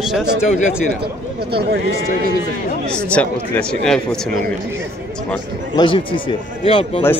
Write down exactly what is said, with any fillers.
ستة وثلاثين ستة وثلاثين ألف وثمانمائة. الله يجيب تيسير.